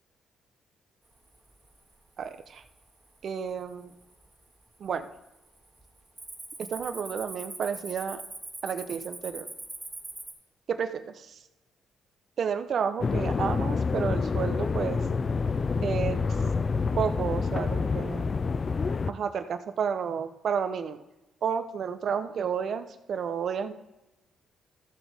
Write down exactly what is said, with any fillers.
A ver. em, bueno, esta es una pregunta también parecida a la que te hice anterior. ¿Qué prefieres? ¿Tener un trabajo que amas, pero el sueldo pues es poco, o sea, como que, ajá, te alcanza para lo, para lo mínimo? ¿O tener un trabajo que odias, pero odias